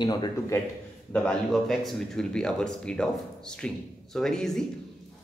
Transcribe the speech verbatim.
in order to get the value of x, which will be our speed of stream. So very easy.